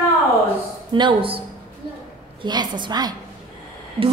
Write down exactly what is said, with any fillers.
Nose. Nose. Yes, that's right.